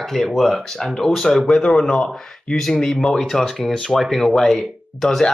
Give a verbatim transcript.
exactly it works, and also whether or not using the multitasking and swiping away, does it